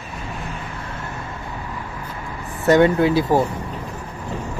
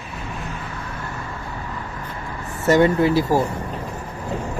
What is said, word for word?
seven twenty-four.